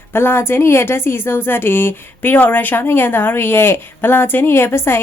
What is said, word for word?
ဗလာကျင်းနေတဲ့တက်စီစုပ်ဆက်တွေပြီးတော့ရုရှားနိုင်ငံသားတွေရဲ့ဗလာကျင်းနေတဲ့ပတ်စံ